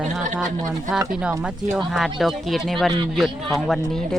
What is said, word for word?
ห้าภาพมวลภาพพี่น้องมาเที่ยวหาดดอกเกดในวันหยุดของวันนี้ได้